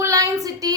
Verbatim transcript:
School Line City